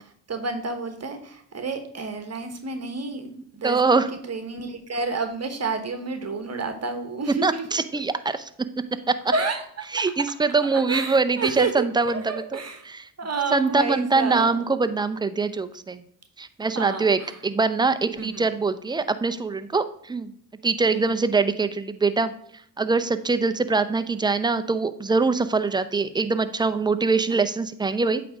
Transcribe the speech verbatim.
तो बंदा बोलता है, अरे एयरलाइंस में नहीं, दस दिन की तो ट्रेनिंग लेकर अब मैं शादियों में ड्रोन उड़ाता हूँ। यार इस पे तो मूवी भी बनी थी शायद, संता बंता में तो। हाँ संता भाई बनता नाम को साहब। बदनाम कर दिया जोक्स ने। मैं सुनाती हूँ हाँ। एक एक बार ना, एक हम्म। टीचर बोलती है अपने स्टूडेंट को। टीचर एकदम ऐसे डेडिकेटेडली, बेटा अगर सच्चे दिल से प्रार्थना की जाए ना तो वो जरूर सफल हो जाती है। एकदम अच्छा मोटिवेशन लेसन सिखाएंगे भाई।